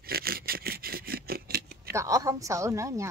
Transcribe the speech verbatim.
Cỏ không sợ nữa nhờ.